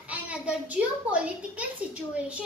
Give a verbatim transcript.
another geopolitical situation.